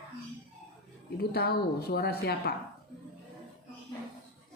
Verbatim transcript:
Ibu tahu suara siapa?